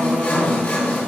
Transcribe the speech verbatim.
(no speech)